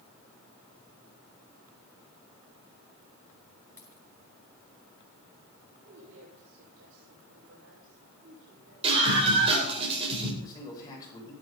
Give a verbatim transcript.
Single tax wouldn't